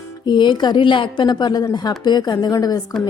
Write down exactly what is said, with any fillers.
ఏ curry లేకపోయినా పర్లేదండి, హ్యాపీగా కందిగొండ వేసుకొని